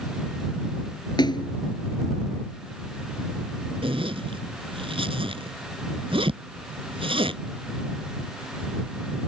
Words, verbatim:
(no speech)